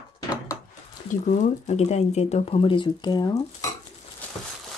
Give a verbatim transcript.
그리고 여기다 이제 또 버무려 줄게요.